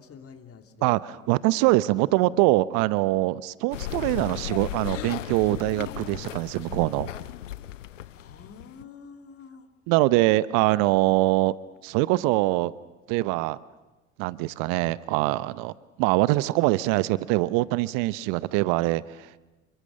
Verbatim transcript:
通話に対して。あ、私はですね、もともと、あの、スポーツトレーナーの仕事、あの、勉強を大学でしてたんですよ、向こうの。なので、あの、それこそ、例えば、なんていうんですかね、ああの、まあ私はそこまでしてないですけど、例えば大谷選手が、例えばあれ、